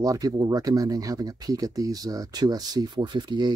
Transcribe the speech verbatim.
A lot of people were recommending having a peek at these uh, two S C four fifty-eight.